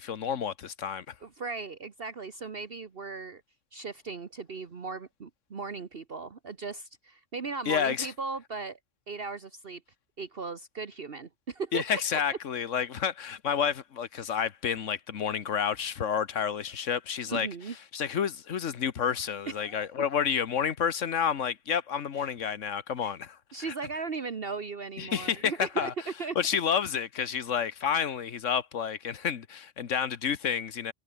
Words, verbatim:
feel normal at this time. Right, exactly. So maybe we're shifting to be more morning people. Just maybe not morning yeah, ex- people, but eight hours of sleep equals good human. Yeah, exactly. Like my, my wife, because I've been like the morning grouch for our entire relationship. She's like, mm-hmm. she's like, who's who's this new person? She's like, what, what are you, a morning person now? I'm like, yep, I'm the morning guy now. Come on. She's like, I don't even know you anymore. Yeah. But she loves it because she's like, finally, he's up, like, and, and and down to do things, you know.